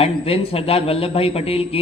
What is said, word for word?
And then Sardar Vallabhbhai Patel came